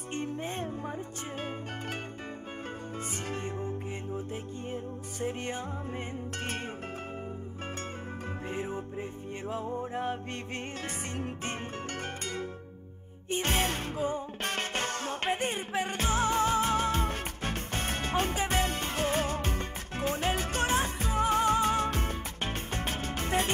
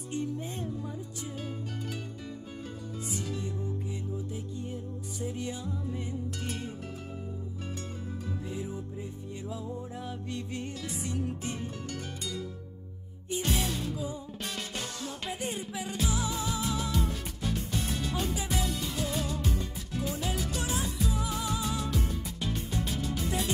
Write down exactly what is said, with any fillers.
y me marché. Si digo que no te quiero sería mentir, pero prefiero ahora vivir sin ti. Y vengo no a pedir perdón, aunque vengo con el corazón.